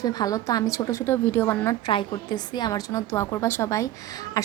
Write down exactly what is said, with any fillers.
ভালো। তো আমি ছোট ছোট ভিডিও বানানোর ট্রাই করতেছি, আমার জন্য দোয়া করবা সবাই। আর